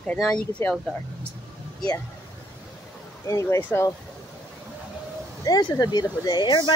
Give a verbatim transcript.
Okay, now you can see I was dark. Yeah. Anyway, so this is a beautiful day. Everybody